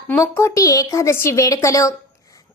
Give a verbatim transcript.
ముక్కోటి ఏకాదశి వేడుకలు